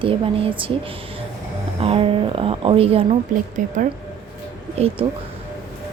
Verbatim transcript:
দিয়ে বানিয়েছি, আর oregano, black pepper, এই তো।